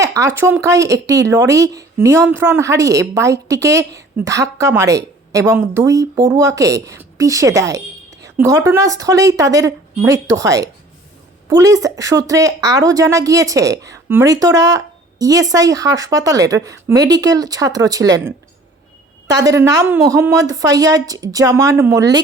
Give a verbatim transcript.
আচমকাই একটি লরি নিয়ন্ত্রণ হারিয়ে বাইকটিকে ধাক্কা মারে এবং দুই পড়ুয়াকে পিষে দেয়। ঘটনাস্থলেই তাদের মৃত্যু হয়। পুলিশ সূত্রে আরও জানা গিয়েছে, মৃতরা ইএসআই হাসপাতালের মেডিকেল ছাত্র ছিলেন। তাদের নাম মোহাম্মদ ফাইয়াজ জামান মল্লিক,